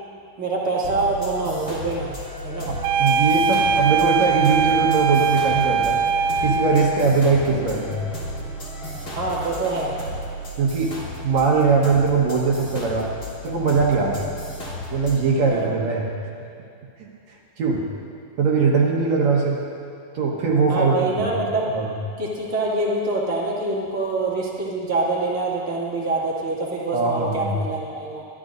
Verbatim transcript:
मेरा पैसा जमा हो गया है ना। ये सब अब मेरे को लगता है इंडिविजुअल लोगों को डिपेंड करता है, किसी का रिस्क एपेटाइट किस तरह का है। हाँ वो तो है, क्योंकि मान लिया मैंने तेरे को बोलने से चला गया, तेरे को मज़ा नहीं आ रहा, बोला ये क्या है मैं क्यों मतलब रिटर्न भी नहीं लग रहा उसे, तो फिर वो हाँ वही ना, मतलब किसी का ये भी तो होता है ना कि उनको रिस्क ज़्यादा लेना, रिटर्न भी ज़्यादा चाहिए, तो फिर वो क्या